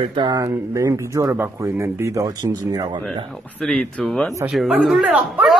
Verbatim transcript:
일단 메인 비주얼을 맡고 있는 리더 진진이라고 합니다. 네, 쓰리, 투, 원. 사실 은우... 빨리 놀래라! 빨리